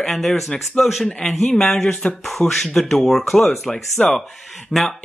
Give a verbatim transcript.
and there's an explosion, and he manages to push the door closed like so. Now,